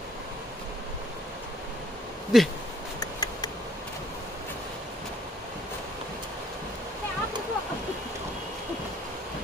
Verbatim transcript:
दे